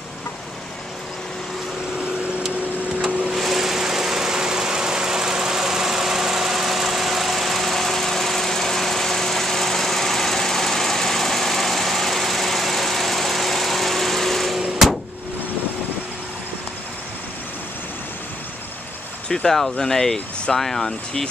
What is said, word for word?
two thousand eight Scion T